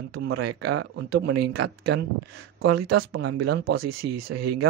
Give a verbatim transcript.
membantu mereka untuk meningkatkan kualitas pengambilan posisi sehingga